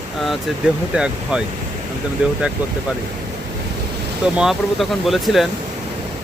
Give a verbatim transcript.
যে দেহত্যাগ হয়, আমি যেন দেহত্যাগ করতে পারি। তো মহাপ্রভু তখন বলেছিলেন